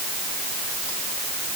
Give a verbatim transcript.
(no speech)